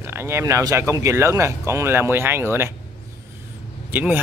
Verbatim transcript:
Anh em nào xài công trình lớn này, con là mười hai ngựa này, chín mươi hai